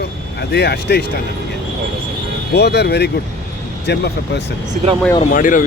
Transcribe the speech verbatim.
ಅದೇ ಅಷ್ಟೇ ಇಷ್ಟ ನನಗೆ. Both are very good. GeM of A person. Siddaramaiah ಅವರು ಮಾಡಿರೋ